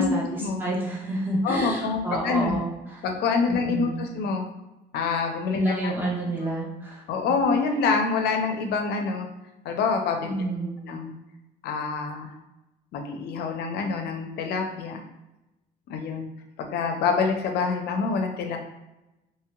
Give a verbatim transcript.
Sali-smile. Oo. Oo, oo, 'pag ano, Oo. 'pag kung ano lang Mm. inutos mo, ah, bumili Yun ka lang ng yung ano nila. oo, yun lang wala ng ibang ano, halimbawa pabibilhin Mm. ka ng, ah, mag-iihaw ng ano, ng tilapia, ayun. Pagka babalik sa bahay, "Mama walang tilapia."